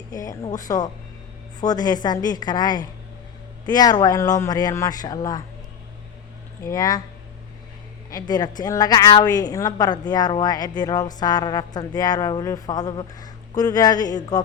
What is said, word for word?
nagu soo food heysaan dhihi karaaye diyaar waa in loo mariyaan maasha Allah yaa cidii rabta in laga caawiyo in la bar diyaar waa cidii roob saar rabtan diyaar waa wali faqdo gurigaaga iyo